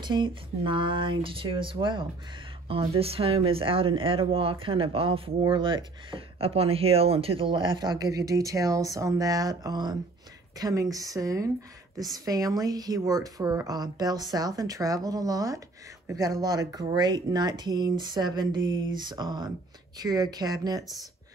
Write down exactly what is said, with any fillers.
fifteenth, nine to two as well. Uh, this home is out in Etowah, kind of off Warlick, up on a hill and to the left. I'll give you details on that um, coming soon. This family, he worked for uh, Bell South and traveled a lot. We've got a lot of great nineteen seventies um, curio cabinets.